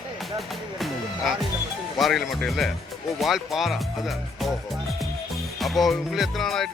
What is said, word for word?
പാറയിൽ മുട്ടയല്ലേ? ഓ വാൽപ്പാറ അതാണ്. ഓഹോ. അപ്പോൾ നിങ്ങൾ എത്ര നാളായിട്ട്